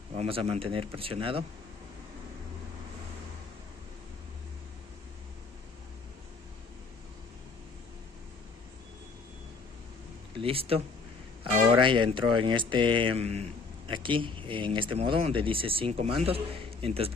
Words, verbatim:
Vamos a mantener presionado. Listo. Ahora ya entró en este aquí en este modo donde dice cinco mandos. Entonces